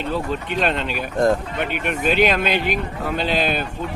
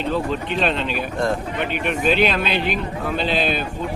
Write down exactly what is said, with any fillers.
ಗೊತ್ತಿಲ್ಲ ನನಗೆ, but it was very amazing. ಆಮೇಲೆ ಫುಡ್